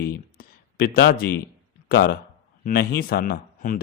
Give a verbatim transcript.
ਪਿਤਾ ਜੀ ਘਰ ਨਹੀਂ ਸਨ ਹੁੰਦੇ।